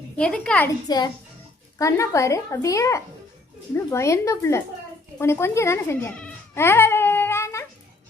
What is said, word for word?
எதுக்கு அடிச்ச? கண்ணை பாரு, அப்படியே பயந்த பிள்ளை. உன்னை கொஞ்சம் தானே செஞ்சேன்.